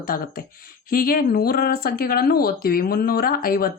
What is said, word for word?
ಗೊತ್ತಾಗುತ್ತೆ. ಹೀಗೆ ನೂರರ ಸಂಖ್ಯೆಗಳನ್ನು ಓದ್ತೀವಿ. ಮುನ್ನೂರ ಐವತ್ತು